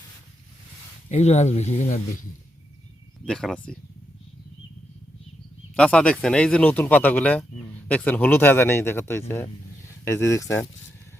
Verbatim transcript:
এইটা আর বেশি আর বেশি দেখান আছে চাচা দেখছেন এই যে নতুন পাতাগুলো দেখছেন হলুদ হয়ে যায় এই দেখাতে হয়েছে এই যে দেখছেন